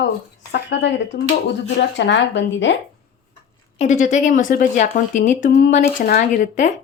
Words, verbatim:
ಸಕ್ಕತ್ತಾಗಿದೆ, ತುಂಬ ಉದುರಾಗಿ ಚೆನ್ನಾಗಿ ಬಂದಿದೆ. ಇದ್ರ ಜೊತೆಗೆ ಮೊಸರು ಬಜ್ಜಿ ಹಾಕೊಂಡು ತಿನ್ನಿ, ತುಂಬಾ ಚೆನ್ನಾಗಿರುತ್ತೆ.